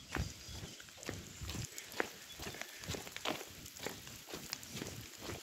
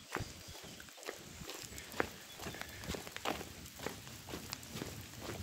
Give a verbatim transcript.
(no speech)